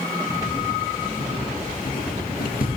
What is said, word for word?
(no speech)